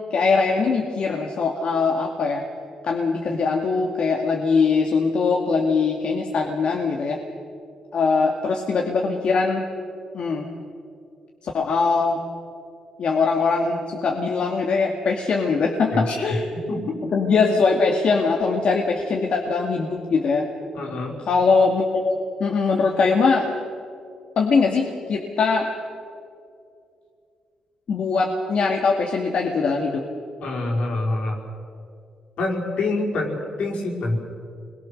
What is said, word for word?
Kayak akhir-akhir ini mikir soal apa ya, kan di kerjaan tuh kayak lagi suntuk, lagi kayaknya stagnan gitu ya. Eee, terus tiba-tiba kepikiran, mmm, soal yang orang-orang suka bilang gitu ya, passion gitu. Passion. Bekerja sesuai passion atau mencari passion kita dalam hidup gitu ya. Mhm. Kalau menurut mhm, menurut Kayuma, penting nggak sih kita buat nyari tahu passion kita gitu dalam hidup? Mhm mhm mhm. Penting penting sih pen